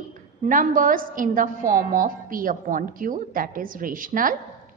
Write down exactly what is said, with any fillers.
numbers in the form of P upon Q, that is rational.